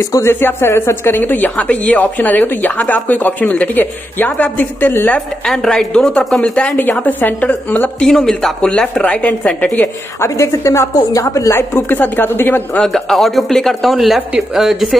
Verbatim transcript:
इसको जैसे आप सर्च करेंगे तो यहाँ पे ये ऑप्शन आ जाएगा। तो यहाँ पे आपको एक ऑप्शन मिलता है, ठीक है। यहाँ पे आप देख सकते हैं लेफ्ट एंड राइट दोनों तरफ का मिलता है, एंड यहाँ पे सेंटर मतलब तीनों मिलता है आपको, लेफ्ट राइट एंड सेंटर, ठीक है। अभी देख सकते हैं मैं आपको यहाँ पे लाइव प्रूफ के साथ दिखाता हूँ। देखिए मैं ऑडियो प्ले करता हूँ लेफ्ट, जिसे